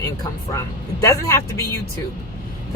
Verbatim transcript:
income from. It doesn't have to be YouTube.